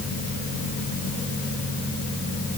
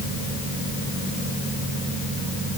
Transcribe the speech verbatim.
(no speech)